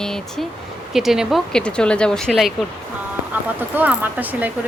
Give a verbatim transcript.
নিয়েছি, কেটে নেব, কেটে চলে যাব সেলাই করতে। আপাতত আমারটা সেলাই করে